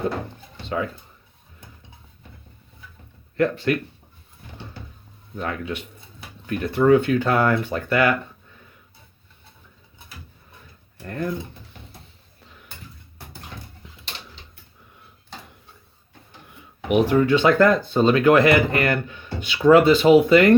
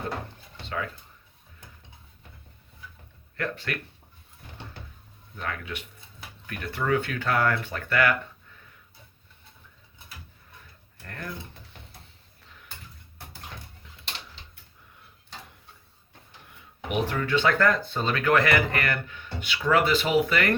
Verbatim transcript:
Sorry. Yep, see? I can just feed it through a few times like that. And pull it through just like that. So let me go ahead and scrub this whole thing.